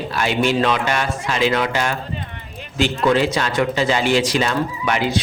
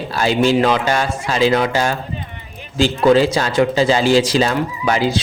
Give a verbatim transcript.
I mean নটা সাড়ে নটা দিক করে চাঁচরটা জ্বালিয়েছিলাম বাড়ির